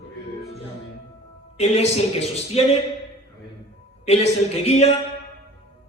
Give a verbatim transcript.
Él es el que sostiene, Él es el que guía,